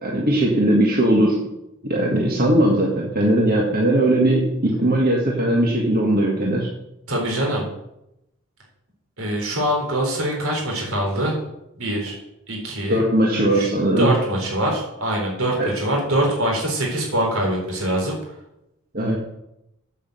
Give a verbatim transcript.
Yani bir şekilde bir şey olur. Yani sanmam zaten. Fener'in ya Fener'e öyle bir ihtimal gelse Fener bir şekilde onu da yok eder. Tabii canım. Ee, şu an Galatasaray'ın kaç maçı kaldı? Bir, iki, Dört maçı var üç, sanırım. dört maçı var. Aynen dört Evet. maçı var. Dört maçta sekiz puan kaybetmesi lazım. Evet.